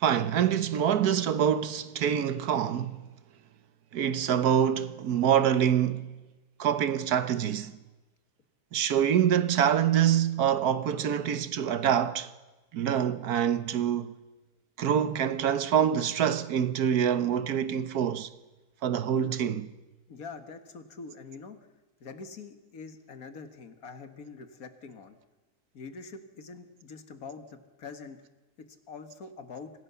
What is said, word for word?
Fine, and it's not just about staying calm, it's about modeling coping strategies, showing that challenges are opportunities to adapt, learn, and to grow can transform the stress into a motivating force for the whole team. Yeah, that's so true. And you know, legacy is another thing I have been reflecting on. Leadership isn't just about the present, it's also about